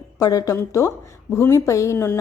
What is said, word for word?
పడటంతో భూమిపై నున్న